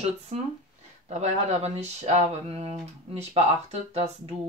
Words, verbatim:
schützen. Dabei hat er aber nicht, äh, nicht beachtet, dass du